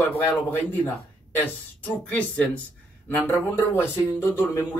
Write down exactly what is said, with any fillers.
Pagkalo baka hindi na as true Christians, nandragon-rawa sa indodon memori